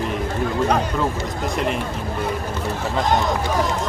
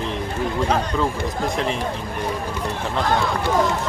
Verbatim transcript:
We will improve, especially in the, in the international competition.